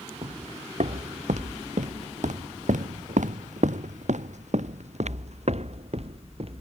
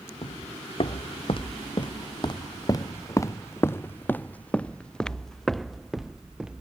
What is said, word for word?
(no speech)